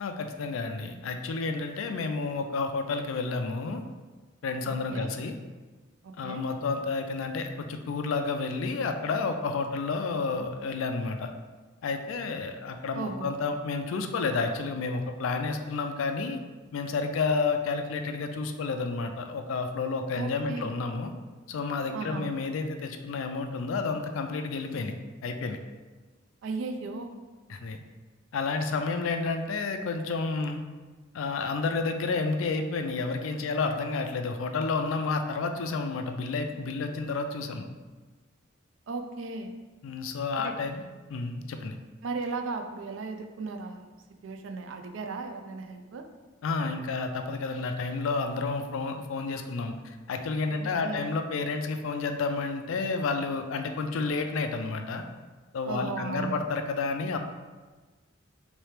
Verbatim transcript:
ఆ! ఖచ్చితంగా అండి. యాక్చువల్‌గా ఏంటంటే, మేము ఒక హోటల్‌కి వెళ్ళాము. ఫ్రెండ్స్ అందరం ఓకే. కలిసి. ఓకే. ఆహ్, మొత్తం అంతా అయిపోయిందంటే, కొంచెం టూర్‌లాగా వెళ్ళి, అక్కడ ఒక హోటల్‌లో వెళ్ళాననమాట. అయితే అక్కడ మొత్తం ఓహో! అంతా మేము చూసుకోలేదు యాక్చువల్‌గా మేము ఒక ప్లానేసుకున్నాం కానీ, మేము సరిగ్గా కాలిక్యులేటెడ్‌గా చూసుకోలేదనమాట. ఒక ఫ్లోలో, ఒక ఓకే. ఎంజాయ్‌మెంట్‌లో ఉన్నాము. సో, మా దగ్గర ఆహా! మేము ఏదైతే తెచ్చుకున్న అమౌంట్ ఉందో, అదంతా కంప్లీట్‌గా ఎళ్ళిపోయినాయి. అయిపోయినాయి. అయ్యయ్యో! అదే. అలాంటి సమయంలో ఏంటంటే, కొంచెం ఆహ్, అందరి దగ్గర ఎంప్టీ అయిపోయినాయి. ఎవరికి ఏం చేయాలో అర్థం కావట్లేదు. హోటల్‌లో ఉన్నాము. ఆ తర్వాత చూసామనమాట. బిల్లయి బిల్లొచ్చిన తర్వాత చూసాం. ఓకే. హ్మ్. సో, ఆ మరి టైం హ్మ్. చెప్పండి. మరి ఎలాగా అప్పుడు ఎలా ఎదుర్కున్నారు ఆ సిట్యుయేషన్‌ని? అడిగారా ఎవరినైనా హెల్ప్? ఆ! ఇంకా తప్పదు కదండీ! ఆ టైంలో అందరం ఫో ఫోను చేసుకున్నాం. యాక్చువల్‌గా ఏంటంటే, ఆ ఓకే. టైంలో పేరెంట్స్‌కి ఫోను చేద్దామంటే, వాళ్ళు అంటే కొంచెం లేట్ నైట్ అనమాట. సో, వాళ్ళు ఓహో! కంగారు అవును. పడతారు కదా! అని